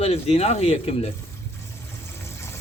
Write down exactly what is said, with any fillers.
ألف دينار هي كملت.